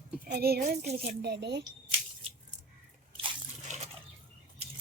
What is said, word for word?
Ada orang terkena deh.